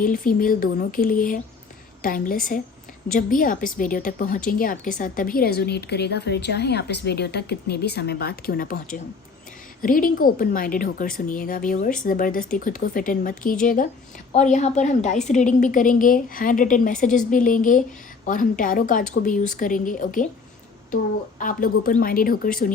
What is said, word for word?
Male female दोनों के लिए है, टाइमलेस है। जब भी आप इस वीडियो तक पहुंचेंगे आपके साथ तभी रेजोनेट करेगा, फिर चाहे आप इस वीडियो तक कितने भी समय बाद क्यों ना पहुंचे हों। रीडिंग को ओपन माइंडेड होकर सुनिएगा व्यूअर्स, ज़बरदस्ती खुद को फिट इन मत कीजिएगा। और यहाँ पर हम डाइस रीडिंग भी करेंगे, हैंड रिटन मैसेजेस भी लेंगे और हम टैरो कार्ड्स को भी यूज़ करेंगे। ओके, तो आप लोग ओपन माइंडेड होकर सुनिए।